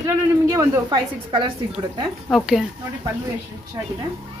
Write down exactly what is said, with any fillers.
ಇದರಲ್ಲೂ ನಿಮಗೆ ಒಂದು ಫೈವ್ ಸಿಕ್ಸ್ ಕಲರ್ಸ್ ಸಿಗ್ಬಿಡುತ್ತೆ. ಓಕೆ ನೋಡಿ, ಪಲ್ಲು ಎಷ್ಟು ರಿಚ್ ಆಗಿದೆ.